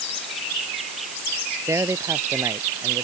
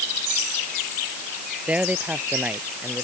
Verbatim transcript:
There they passed the night, and were